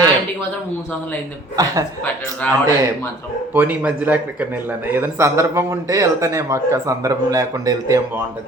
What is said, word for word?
పోనీ మధ్యలో ఎక్కడికైనా వెళ్ళాను, ఏదైనా సందర్భం ఉంటే వెళ్తానేమో అక్క, సందర్భం లేకుండా వెళ్తే ఏం బాగుంటది.